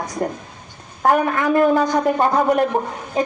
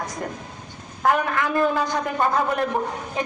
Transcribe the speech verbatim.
কারণ আমি ওনার সাথে কথা বলে